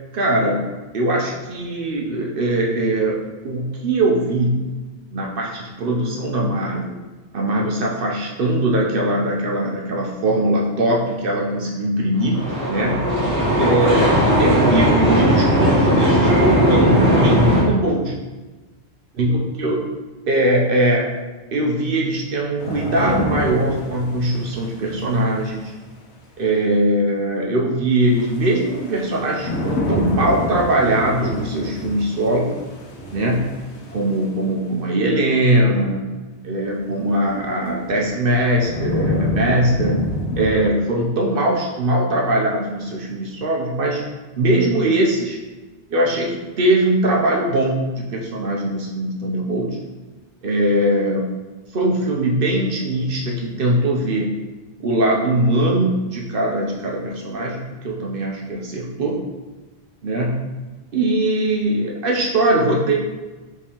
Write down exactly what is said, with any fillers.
Cara, eu acho que é, é, o que eu vi na parte de produção da Marvel, a Marvel se afastando daquela, daquela, daquela fórmula top que ela conseguiu imprimir, né? É, eu vi os pontos no Bolt. Porque eu, é, é, eu vi eles tendo um cuidado maior com a construção de personagens. É, eu vi eles, mesmo com personagens que não tão mal trabalhados nos seus filmes solo, né? Como, como, como a Helena, é, como a, a Taskmaster, a Master, é, foram tão mal, mal trabalhados nos seus filmes solos, mas mesmo esses, eu achei que teve um trabalho bom de personagem no filme de Thunderbolt. É, foi um filme bem intimista que tentou ver o lado humano de cada, de cada personagem, que eu também acho que acertou, né? E a história, vou ter